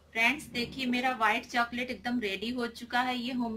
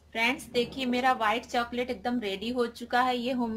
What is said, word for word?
Friends देखिए मेरा white chocolate एकदम रेडी हो चुका है। ये होम